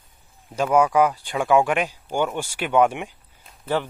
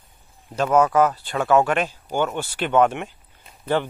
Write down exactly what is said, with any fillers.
दवा का छिड़काव करें और उसके बाद में जब